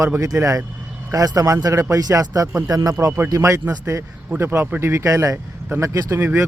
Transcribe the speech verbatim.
बघितलेले आहेत. काय असतं, माणसाकडे पैसे असतात पण त्यांना प्रॉपर्टी माहीत नसते कुठे प्रॉपर्टी विकायला आहे. तर नक्कीच तुम्ही विवेक